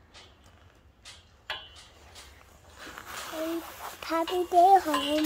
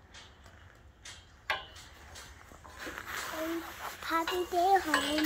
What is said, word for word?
Happy day home.